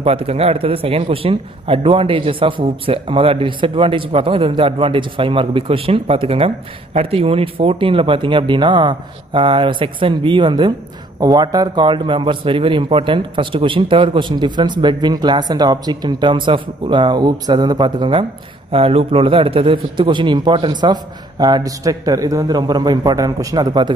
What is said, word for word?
பார்த்துக்கோங்க. அடுத்தது second question advantages of oops. முதல்ல டிஸ்அட்வான்டேஜ் பார்த்தோம், இது வந்து advantage five mark big question பார்த்துக்கோங்க. அடுத்து யூனிட் ஃபோர்டீனில் பார்த்தீங்க அப்படின்னா செக்ஷன் பி வந்து what are called members, very very important first question. Third question difference between class and object in terms of uh, oops அது வந்து பார்த்துக்கோங்க லூப்ல உள்ளது. அடுத்தது fifth question importance of destructor, இது வந்து ரொம்ப ரொம்ப இம்பார்ட்டன்ட் கொஸ்டின், அது பார்த்து